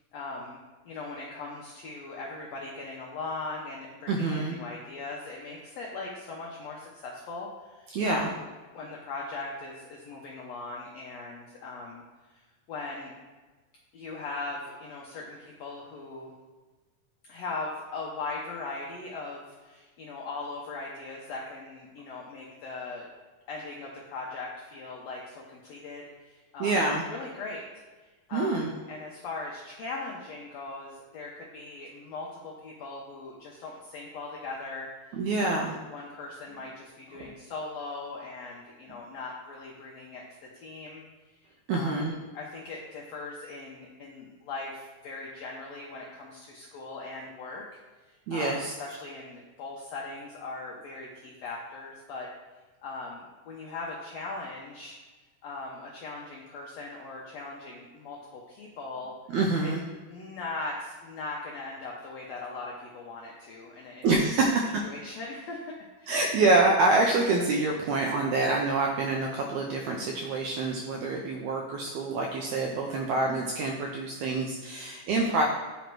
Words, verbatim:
Um, you know, when it comes to everybody getting along and bringing in Mhm. new ideas, it makes it, like, so much more successful, Yeah. um, when the project is is moving along and, um, when you have, you know, certain people who have a wide variety of, you know, all over ideas that can, you know, make the ending of the project feel, like, so completed. Um, Yeah. it's really great. Um, Mm. and as far as challenging goes, there could be multiple people who just don't sync well together. Yeah. Um, one person might just be doing solo and, you know, not really bringing it to the team. Um, Mhm. I think it differs in in life very generally when it comes to school and work, um, Yes. especially in both settings are very key factors. But um, when you have a challenge, um, a challenging person or challenging multiple people, it's Mhm. not not going to end up the way that a lot of people want it to in an interesting situation. Yeah, I actually can see your point on that. I know I've been in a couple of different situations, whether it be work or school, like you said, both environments can produce things in